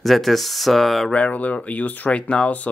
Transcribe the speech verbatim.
that is uh, rarely used right now, so